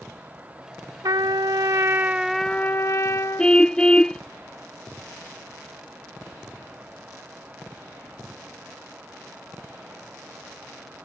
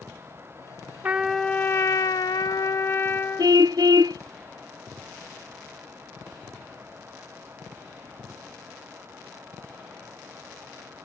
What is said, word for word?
Beep, beep.